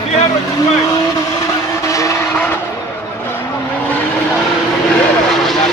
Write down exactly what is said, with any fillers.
(no speech)